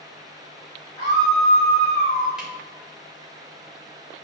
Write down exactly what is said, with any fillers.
(no speech)